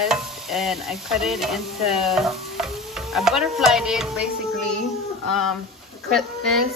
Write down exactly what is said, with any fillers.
And I cut it into, I butterflied it basically. Um, cut this